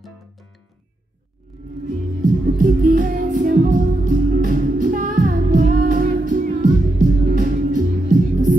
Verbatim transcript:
O que que é esse amor?